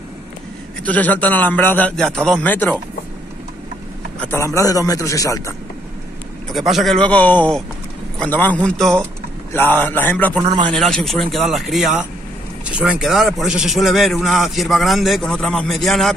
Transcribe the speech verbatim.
Estos se saltan alambradas de hasta dos metros. Hasta alambradas de dos metros se saltan. Lo que pasa es que luego, cuando van juntos, la, las hembras por norma general se suelen quedar las crías. Se suelen quedar, por eso se suele ver una cierva grande con otra más mediana.